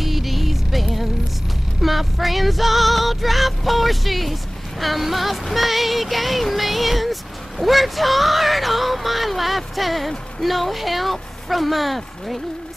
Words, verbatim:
Mercedes Benz. My friends all drive Porsches. I must make amends. Worked hard all my lifetime, no help from my friends.